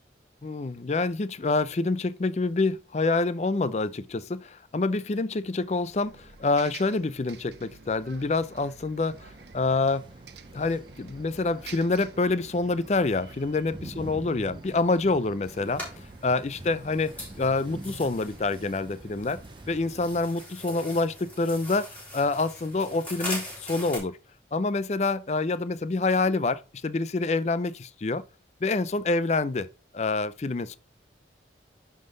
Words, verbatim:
Hımm. Yani, hiç, eee, film çekme gibi bir hayalim olmadı açıkçası ama bir film çekecek olsam, eee, şöyle bir film çekmek isterdim. Biraz aslında, eee, hani, mesela filmler hep böyle bir sonla biter ya, filmlerin hep bir sonu olur ya, bir amacı olur mesela. Eee, işte, hani, eee, mutlu sonla biter genelde filmler ve insanlar mutlu sona ulaştıklarında, eee, aslında o filmin sonu olur. Ama mesela, eee, ya da mesela bir hayali var, işte, birisiyle evlenmek istiyor ve en son evlendi, eee, filmin